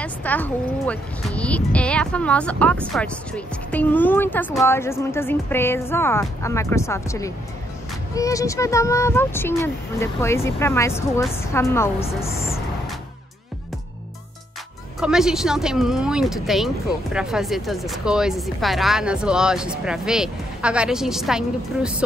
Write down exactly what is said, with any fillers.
Esta rua aqui é a famosa Oxford Street, que tem muitas lojas, muitas empresas, ó, a Microsoft ali. E a gente vai dar uma voltinha depois e ir para mais ruas famosas. Como a gente não tem muito tempo para fazer todas as coisas e parar nas lojas para ver, agora a gente está indo para o sul.